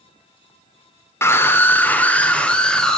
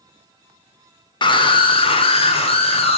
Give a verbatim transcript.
(no speech)